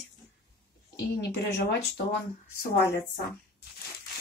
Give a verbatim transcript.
и не переживать, что он свалится.